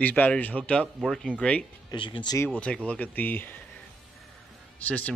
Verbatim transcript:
These batteries hooked up, working great. As you can see, we'll take a look at the system